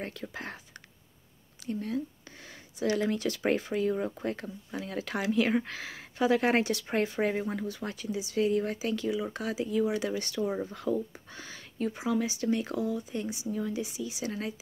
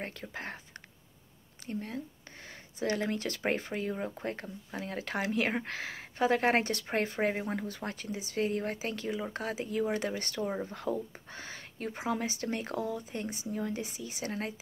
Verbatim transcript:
direct your path. Amen. So let me just pray for you real quick. I'm running out of time here. Father God, I just pray for everyone who's watching this video. I thank you, Lord God, that you are the restorer of hope. You promise to make all things new in this season, and I